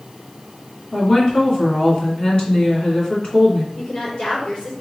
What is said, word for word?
I went over all that Antonia had ever told me. You cannot doubt your sister.